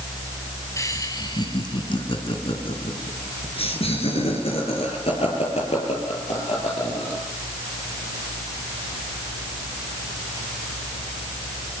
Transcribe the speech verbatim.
(no speech)